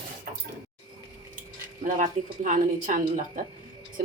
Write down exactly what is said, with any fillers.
मला वाटी खूप लहान आणि छान लागतात.